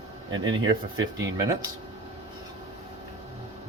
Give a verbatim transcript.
and in here for fifteen minutes.